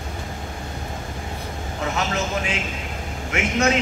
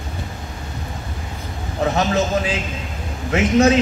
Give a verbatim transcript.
और हम लोगों ने एक विजनरी